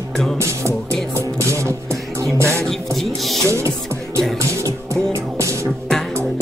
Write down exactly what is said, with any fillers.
Comme Forrest Gump, qui m'arrive des choses, j'arrive pas à